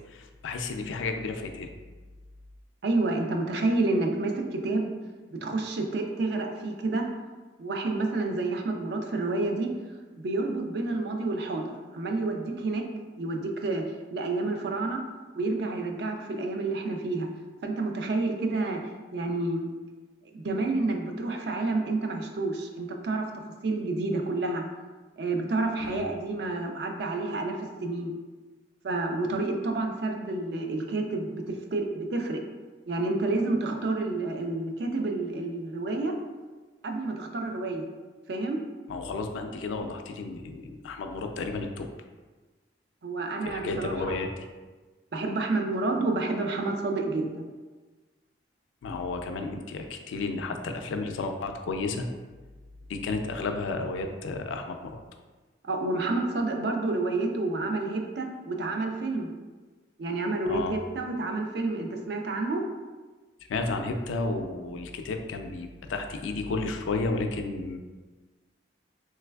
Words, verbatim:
باحس إن في حاجة كبيرة فايتاني. أيوه، أنت متخيّل إنك ماسك كتاب بتخش ت تغرق فيه كده، وواحد مثلًا زي أحمد مراد في الرواية دي بيربط بين الماضي والحاضر، عمّال يودّيك هناك، يودّيك آه، لأيام الفراعنة، ويرجع يرجّعك في الأيام اللي إحنا فيها، فأنت متخيّل كده يعني جمال إنك بتروح في عالم أنت ما عشتوش، أنت بتعرف تفاصيل جديدة كلّها، آآ بتعرف حياة قديمة عدّى عليها آلاف السنين. ف وطريقة طبعًا سرد ال الكاتب بتفت بتفرق، يعني أنت لازم تختار ال الكاتب ال الرواية قبل ما تختار الرواية، فاهم؟ ما هو خلاص بقى أنتِ كده وضّحتِ لي إن إن أحمد مراد تقريبًا الtop هو في أنا حكاية بصراحة الروايات دي. باحب أحمد مراد وباحب محمد صادق جدًا. ما هو كمان أنتِ أكدتِ لي إن حتى الأفلام اللي طلعت كويسة دي كانت أغلبها روايات آه، أحمد مراد. آه، ومحمد صادق برضه روايته عمل هيبتا واتعمل فيلم، يعني عمل رواية آه، هيبتا واتعمل فيلم، أنت سمعت عنه؟ سمعت عن هيبتا والكتاب كان بيبقى تحت إيدي كل شوية ولكن